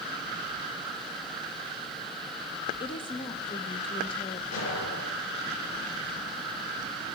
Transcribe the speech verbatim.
It is not for you to interpret.